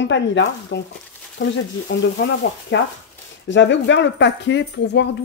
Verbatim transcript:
compagnie là. Donc, comme j'ai dit, on devrait en avoir quatre. J'avais ouvert le paquet pour voir d'où